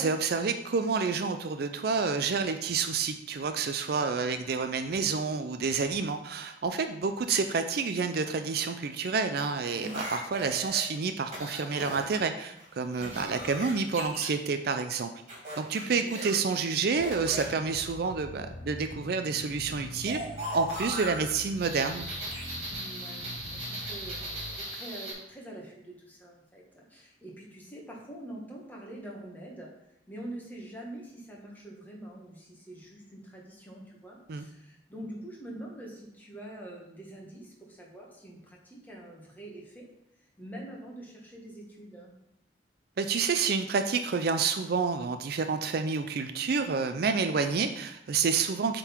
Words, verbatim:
C'est observer comment les gens autour de toi, heu, gèrent les petits soucis, tu vois? Que ce soit, heu, avec des remèdes maison ou des aliments. En fait, beaucoup de ces pratiques viennent de traditions culturelles, hein, et bah, parfois la science finit par confirmer leur intérêt, comme, heu, bah, la camomille pour l'anxiété, par exemple. Donc tu peux écouter sans juger, heu, ça permet souvent de, bah, de découvrir des solutions utiles, en plus de la médecine moderne. Ouais, je suis très, très, très à l'affût de tout ça, en fait. Et puis, tu sais, parfois, on entend parler d'un remède, mais on ne sait jamais si ça marche vraiment ou si c'est juste une tradition, tu vois. Mmh. Donc, du coup, je me demande si tu as euh, des indices pour savoir si une pratique a un vrai effet, même avant de chercher des études, hein. Bah, tu sais, si une pratique revient souvent dans différentes familles ou cultures, heu, même éloignées, c'est souvent